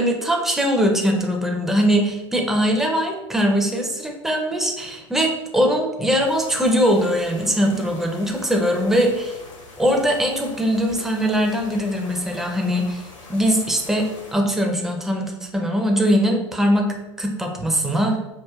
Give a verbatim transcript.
Hani tam şey oluyor tiyatro bölümünde. Hani bir aile var, karmaşaya sürüklenmiş ve onun yaramaz çocuğu oluyor yani tiyatro bölümü. Çok seviyorum ve orada en çok güldüğüm sahnelerden biridir mesela. Hani biz işte atıyorum şu an tam net hatırlamıyorum ama Joey'nin parmak kıtlatmasına